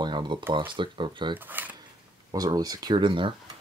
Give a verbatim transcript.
out of the plastic. Okay, wasn't really secured in there.